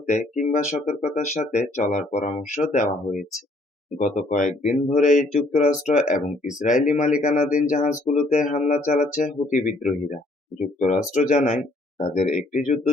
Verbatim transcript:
করতে কিংবা সতর্কতার সাথে চলার পরামর্শ দেওয়া হয়েছে। গত কয়েকদিন ধরেই যুক্তরাষ্ট্র এবং ইসরায়েলি মালিকানাধীন জাহাজগুলোতে হামলা চালাচ্ছে হুতি বিদ্রোহীরা। যুক্তরাষ্ট্র জানায় তাদের একটি যুদ্ধ